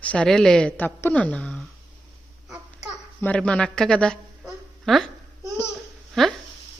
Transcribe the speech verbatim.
సరేలే తప్పు నాన్న, మరి మన అక్క కదా.